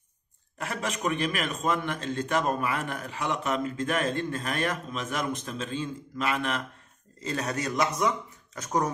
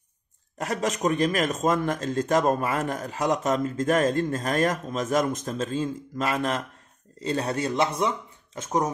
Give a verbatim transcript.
أحب أشكر جميع الإخوان اللي تابعوا معنا الحلقة من البداية للنهاية وما زالوا مستمرين معنا إلى هذه اللحظة. أشكرهم